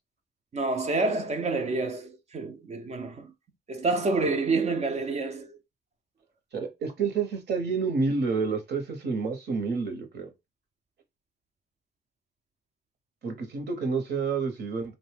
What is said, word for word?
No, Sears está en galerías. Bueno, está sobreviviendo en galerías. sea, es que el C E S está bien humilde, de las tres es el más humilde, yo creo. Porque siento que no se ha decidido